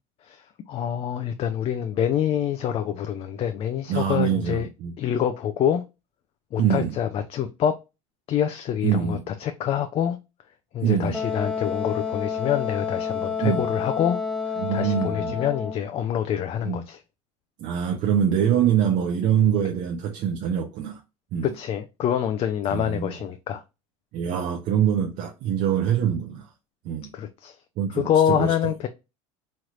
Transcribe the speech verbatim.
어 일단 우리는 매니저라고 부르는데 아 매니저가 매니저. 인제 음. 읽어 보고 음. 오탈자 맞춤법, 띄어쓰기 이런 거 음. 다 체크하고 인제 음. 다시 나한테 원고를 보내주면 내가 다시 한번 음. 퇴고를 하고 다시 음. 보내주면 인제 업로드를 하는 음. 거지. 아 그러면 내용이나 뭐 이런 거에 대한 터치는 전혀 없구나. 음. 그치. 그건 온전히 나만의 음. 것이니까. 야 그런 거는 딱 인정을 해 주는구나. 음. 그렇지. 그건 좀 진짜 그거 하나는 멋있다. 배